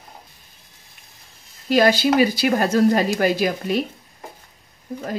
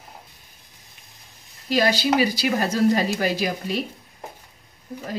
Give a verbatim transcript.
ही अशी मिरची भाजून झाली पाहिजे आपली.